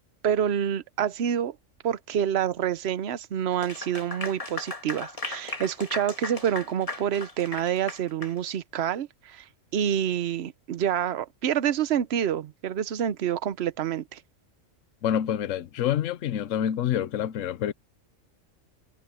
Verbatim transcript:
pero l- ha sido porque las reseñas no han sido muy positivas. He escuchado que se fueron como por el tema de hacer un musical y ya pierde su sentido, pierde su sentido completamente. Bueno, pues mira, yo en mi opinión también considero que la primera película